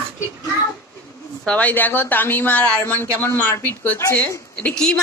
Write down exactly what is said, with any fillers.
সবাই দেখো তামিম আর আরমান কেমন মারপিট করছে। এটা কি